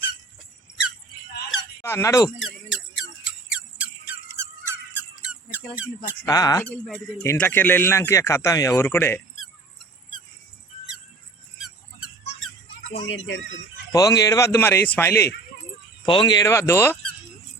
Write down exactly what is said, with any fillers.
అన్నాడు ఇంట్లోకి వెళ్ళి వెళ్ళినాక ఇక కథం ఇక ఊరుకుడే పోంగి ఏడవద్దు మరి స్మైలీ పోంగి ఏడవద్దు